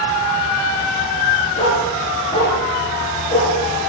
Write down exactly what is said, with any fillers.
(no speech)